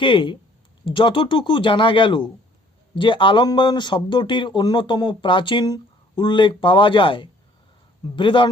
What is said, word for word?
কে যতটুকু জানা গেল যে আলম্বন শব্দটির অন্যতম প্রাচীন উল্লেখ পাওয়া যায় বৃদারণ্যক